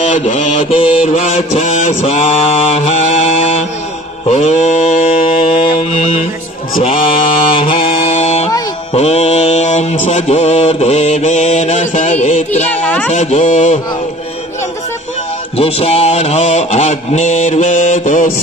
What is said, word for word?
ज्योतिर्वच्च स्वाहा ओम स्वाहा ओम सजोर्देवेन सवित्रा सजो जुषाणो अग्निर्वेदो